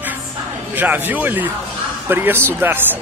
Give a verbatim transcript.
Já viu ali preço das